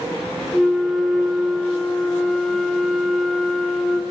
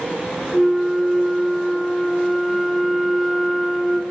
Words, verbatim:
(no speech)